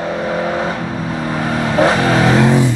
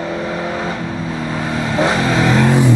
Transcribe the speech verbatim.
(no speech)